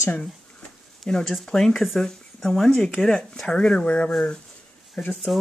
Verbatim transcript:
and, you know, just plain, because the, the ones you get at Target or wherever are just so